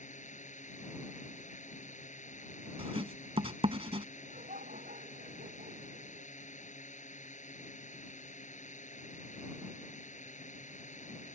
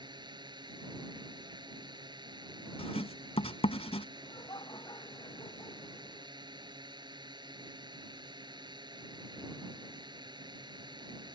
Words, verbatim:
(no speech)